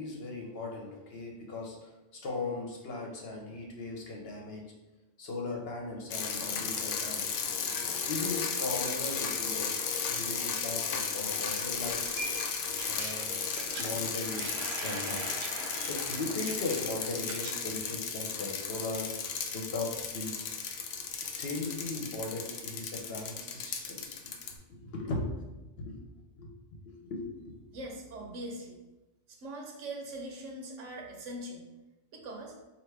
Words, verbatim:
is very important, okay, because storms, floods, and heat waves can damage solar panels and computer panels. This is however it is important for water like mountains and land. It's difficult for intelligent solutions like uh, solar rooftop will still be important in this advanced systems. Yes, obviously. Small scale solutions are essential because